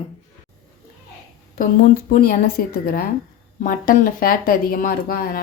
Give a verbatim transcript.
இப்போ மூணு ஸ்பூன் எண்ணெய் சேர்த்துக்கிறேன். மட்டனில் ஃபேட் அதிகமாக இருக்கும், அதனால்